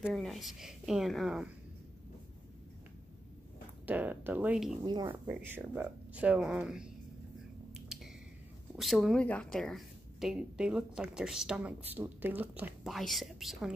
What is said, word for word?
very nice. And um, the the lady we weren't very sure about. So um, so when we got there, they they looked like their stomachs. They looked like biceps on